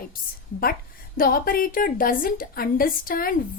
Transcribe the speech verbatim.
types. But the operator doesn't understand